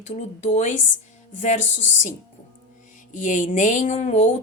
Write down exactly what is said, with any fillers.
capítulo dois, verso cinco. E em nenhum outro